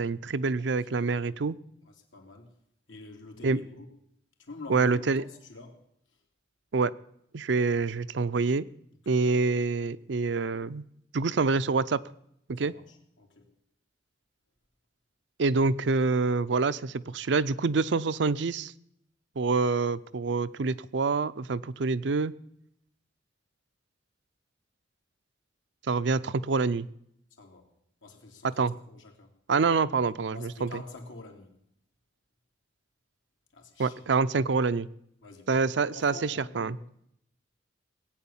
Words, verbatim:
Tu une très belle vue avec la mer et tout. Ouais, c'est pas mal. Et le- l'hôtel, il est Et où? Tu peux me ouais, l'envoyer maintenant l'hôtel, si tu l'as? ouais, je vais, je vais te l'envoyer. Ok, Et, et euh, du coup, je t'enverrai sur WhatsApp. OK? ça marche. Ok. Et donc, euh, voilà, ça c'est pour celui-là. Du coup, deux cent soixante-dix pour, euh, pour euh, tous les trois, enfin pour tous les deux. Ça revient à trente euros la nuit. Ça va. Bon, ça fait cent trente-cinq euros Attends. chacun. Ah non, non, pardon, pardon, Ah, je me ça suis fait trompé. quarante-cinq euros la nuit. Ah, c'est Ouais, cher. quarante-cinq euros la nuit. Vas-y, bon, Ça, ça- c'est assez cher quand même.